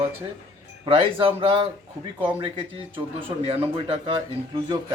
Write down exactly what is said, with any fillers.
আছে। প্রাইস আমরা খুবই কম রেখেছি, চোদ্দোশো নিরানব্বই টাকা ইনক্লুসিভ